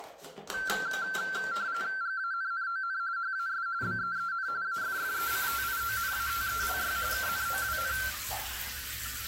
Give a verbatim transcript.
(no speech)